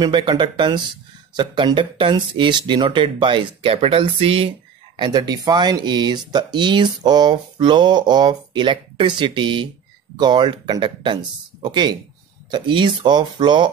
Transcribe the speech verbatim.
mean by conductance? So conductance is denoted by capital C, and the define is the ease of flow of electricity called conductance. Okay, the ease of flow